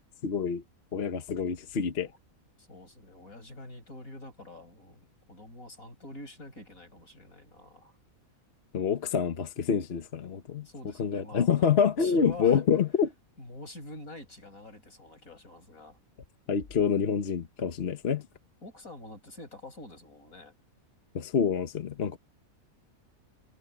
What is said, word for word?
すごい、親がすごいすぎて。そうですね。親父が二刀流だから、もう子供は三刀流しなきゃいけないかもしれないな。でも奥さんはバスケ選手ですからね、元々そうですね。そう考えたまあ、ら 血はもう申し分ない血が流れてそうな気はしますが。最強の日本人かもしれないですね。奥さんもだって背高そうですもんね。そうなんですよね。なんか